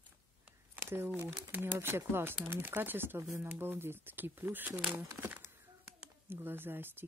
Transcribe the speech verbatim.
ТУ. Мне вообще классно. У них качество, блин, обалдеть. Такие плюшевые глазастики.